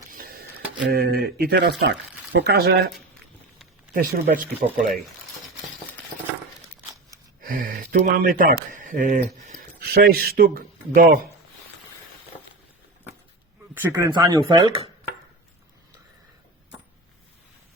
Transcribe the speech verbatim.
I teraz tak, pokażę te śrubeczki po kolei. Tu mamy tak, sześć sztuk do przykręcania felg.